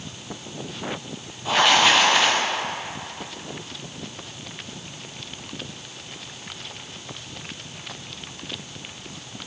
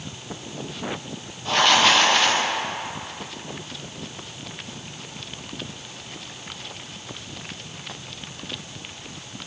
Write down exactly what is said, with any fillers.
(no speech)